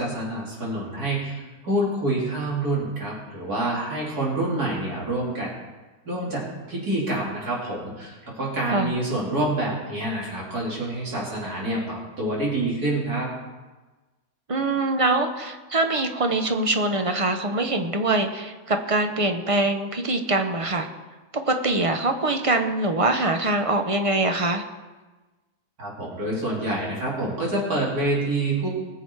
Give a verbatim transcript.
จะสนับสนุนให้พูดคุยข้ามรุ่นครับหรือว่าให้คนรุ่นใหม่เนี่ยร่วมกันร่วมจัดพิธีกรรมนะครับผมแล้วก็การมีค่ะส่วนร่วมแบบนี้นะครับก็จะช่วยให้ศาสนาเนี่ยปรับตัวได้ดีขึ้นครับ อืมแล้วถ้ามีคนในชุมชนอะนะคะเขาไม่เห็นด้วยกับการเปลี่ยนแปลงพิธีกรรมอะค่ะปกติอะเขาคุยกันหรือว่าหาทางออกยังไงอะคะครับผมโดยส่วนใหญ่นะครับผมก็จะเปิดเวทีพูด